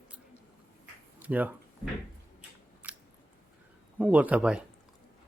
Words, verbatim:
જો શું કરતા ભાઈ?